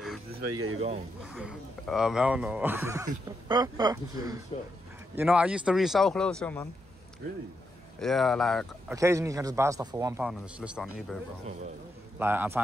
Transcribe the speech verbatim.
Is this where you get your gold? Um, hell no. This is where you shop. You know, I used to resell clothes here, man. Really? Yeah, like, occasionally you can just buy stuff for one pound and just list it on eBay, bro. Like, I'm fine.